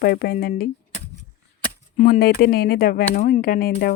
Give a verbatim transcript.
తప్పు అయిపోయిందండి. ముందైతే నేనే దవ్వాను, ఇంకా నేను దవ్వ